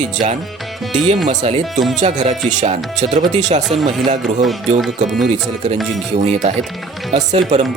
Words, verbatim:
जान DM मसाले तुमच्या घराची शान छत्रपती शासन महिला गृह उद्योग कबनूर इचलकरंजी घेऊन येत आहेत अस्सल परंपरा